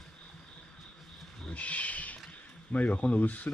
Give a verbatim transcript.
よし。まあいいわ、この薄ら